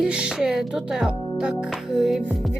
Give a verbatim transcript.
Більше тут так